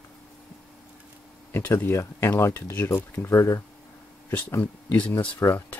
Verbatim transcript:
into the uh, analog to digital converter. Just I'm using this for a test.